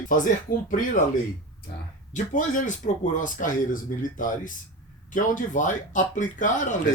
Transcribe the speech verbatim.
fazer cumprir a lei. Tá. Depois eles procuram as carreiras militares, que é onde vai aplicar a lei.